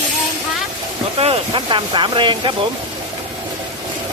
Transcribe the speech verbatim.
แรงคะมอเตอร์ขั้นต่ำสามแรงครับผม